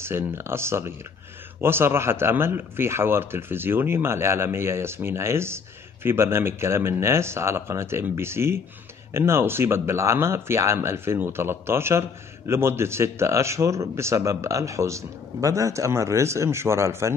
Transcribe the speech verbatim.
السن الصغير. وصرحت أمل في حوار تلفزيوني مع الإعلامية ياسمين عز في برنامج كلام الناس على قناة إم بي سي إنها أصيبت بالعمى في عام ألفين وثلاثة عشر لمدة ستة أشهر بسبب الحزن. بدأت أمل رزق مشوارها الفني